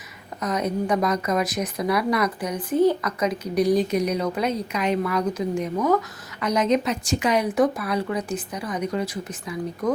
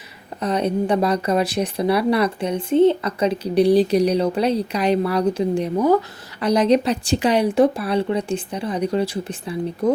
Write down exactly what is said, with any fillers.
ఎంత బాగా కవర్ చేస్తున్నారు. నాకు తెలిసి అక్కడికి ఢిల్లీకి వెళ్ళే లోపల ఈ కాయ మాగుతుందేమో. అలాగే పచ్చికాయలతో పాలు కూడా తీస్తారు, అది కూడా చూపిస్తాను మీకు.